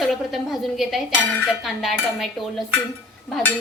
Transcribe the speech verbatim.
सर्वप्रथम भाजून घेत आहे. त्यानंतर कांदा, टोमॅटो, लसूण भाजून